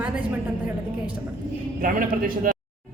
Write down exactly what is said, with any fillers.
Management ಅಂತ ಹೇಳೋದಕ್ಕೆ ಇಷ್ಟಪಡ್ತೀನಿ. ಗ್ರಾಮೀಣ ಪ್ರದೇಶದ